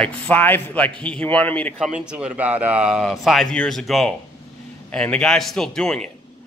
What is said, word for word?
Like five, like he, he wanted me to come into it about uh, five years ago. And the guy's still doing it.